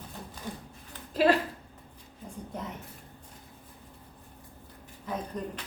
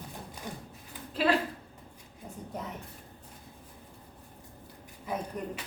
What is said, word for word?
ตัดสินใจใครขึ้น